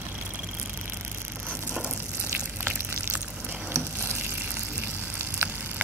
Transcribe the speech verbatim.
(no speech)